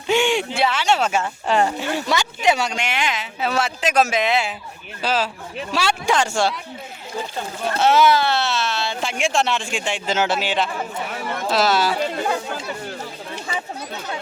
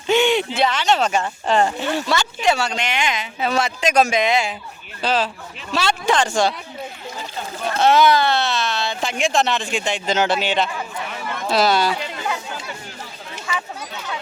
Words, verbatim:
ಜಾಣ ಮಗ. ಮತ್ತೆ ಮಗನೇ ಮತ್ತೆ ಗೊಂಬೆ ಮತ್ತೆ ಹಾರಿಸು. ತಂಗೆ ತಾನು ಹಾರಿಸ್ಕಿತ್ತ ಇದ್ದು ನೋಡು ನೀರ. ಹಾಂ